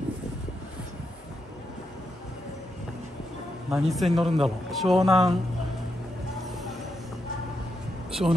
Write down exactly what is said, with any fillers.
何線に乗るんだろう。湘南湘南